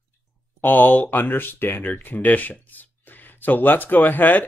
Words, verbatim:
all under standard conditions. So let's go ahead